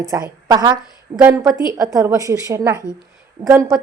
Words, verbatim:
आहे. पहा, गणपती अथर्वशीर्ष नाही, गणपती